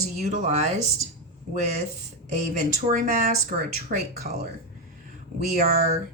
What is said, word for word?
utilized with a Venturi mask or a trach collar. We are